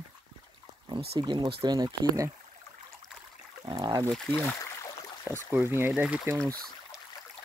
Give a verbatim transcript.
Vamos seguir mostrando aqui, né? A água aqui, ó. Essas curvinhas aí deve ter uns